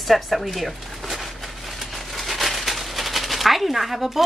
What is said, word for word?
steps that we do. I do not have a bowl.